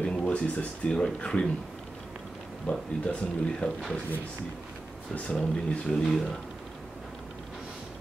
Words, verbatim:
Even worse is the steroid cream, but it doesn't really help because you can see the surrounding is really uh,